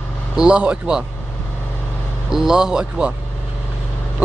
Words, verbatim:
الله أكبر الله أكبر.